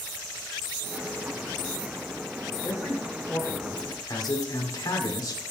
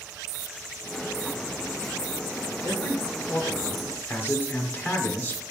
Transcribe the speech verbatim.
Every orphan has an antagonist